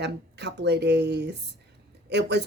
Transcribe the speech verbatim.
a couple of days. It was